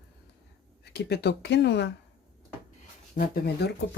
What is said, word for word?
В кипяток кинула, на помідорку